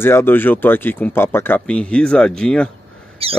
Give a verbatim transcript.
Rapaziada, hoje eu tô aqui com Papa Capim Risadinha.